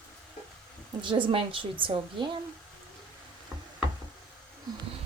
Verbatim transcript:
вже зменшується об'єм.